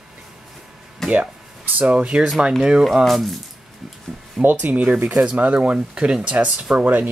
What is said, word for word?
yeah, so here's my new um, multimeter because my other one couldn't test for what I needed.